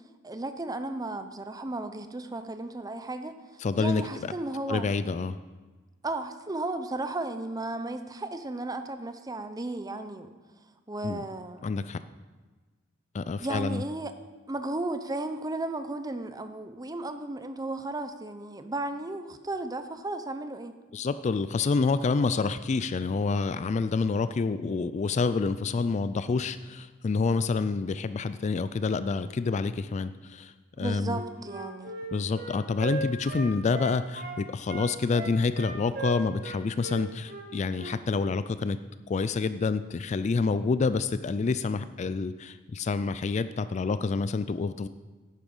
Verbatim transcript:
لكن أنا ما بصراحة ما واجهتوش ولا كلمته ولا أي حاجة، تفضّلي يعني إنِّك حسيت تبقى إن تفضلي هو بعيدة آه. آه، حسيت إن هو بصراحة يعني ما ما يستحقش إن أنا أتعب نفسي عليه يعني، و إمم، عندك حق. أ أ يعني فعلًا. إيه مجهود فاهم، كل ده مجهود إن أو وقيمة أكبر من قيمته، هو خلاص يعني باعني واختار ده، فخلاص أعمل له إيه؟ بالضبط، ال خاصةً إن هو كمان ما صارحكيش، يعني هو عمل ده من وراكِ و و وسبب الانفصال ما وضّحوش إن هو مثلًا بيحب حد تاني أو كده، لأ ده كدب عليكِ كمان. آمم، بالضبط يعني. بالضبط آه، طب هل أنتِ بتشوفي إن ده بقى بيبقى خلاص كده دي نهاية العلاقة، ما بتحاوليش مثلًا يعني حتى لو العلاقة كانت كويسة جدًا تخلّيها موجودة، بس تقللي السماح ال السماحيات بتاعة العلاقة، زي مثلًا تبقوا ت